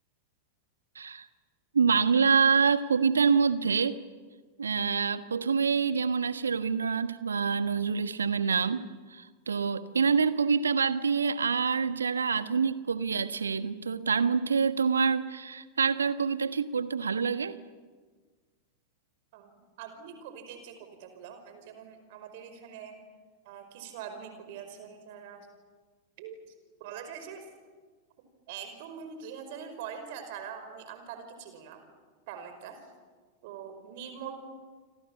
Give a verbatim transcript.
বাংলা কবিতার মধ্যে আহ, প্রথমেই যেমন আসে রবীন্দ্রনাথ বা নজরুল ইসলামের নাম। তো এনাদের কবিতা বাদ দিয়ে আর যারা আধুনিক কবি আছেন, তো তার মধ্যে তোমার কার কার কবিতা ঠিক পড়তে ভালো লাগে? আহ, আধুনিক কবিদের যে কবিতাগুলো মানে যেমন আমাদের এখানে আহ, কিছু আধুনিক কবি আছেন যারা বলা যায় যে খুব একদম মানে দুই হাজারের পরে যা- যারা আমি আমি তাদেরকে চিনি না তেমন একটা। তো নির্মল